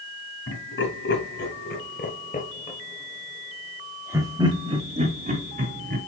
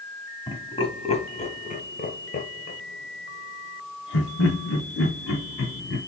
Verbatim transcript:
(no speech)